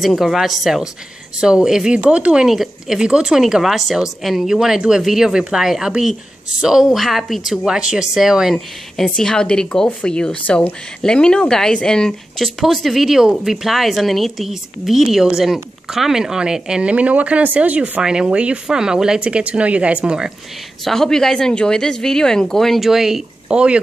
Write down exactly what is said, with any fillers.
in garage sales. So if you go to any if you go to any garage sales and you want to do a video reply, I'll be so happy to watch your sale and and see how did it go for you. So let me know, guys, and just post the video replies underneath these videos and comment on it, and let me know what kind of sales you find and where you're from. I would like to get to know you guys more. So I hope you guys enjoy this video and go enjoy all your